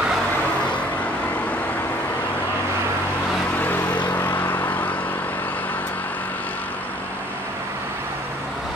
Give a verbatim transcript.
(no speech)